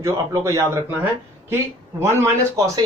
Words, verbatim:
जो आप लोग को याद रखना है कि वन माइनस कॉस ए